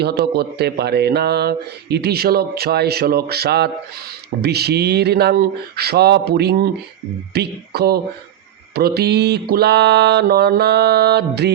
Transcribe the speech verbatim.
প্রতিহত করতে পারে না। ইতি শ্লোক ছয়। শ্লোক সাত। বিশীর্ণাং সপুরিং বৃক্ষ প্রতিকূলাননাদ্রি